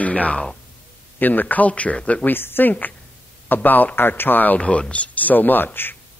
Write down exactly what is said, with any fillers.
now in the culture that we think about our childhoods so much.